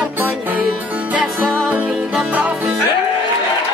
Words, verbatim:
(no speech)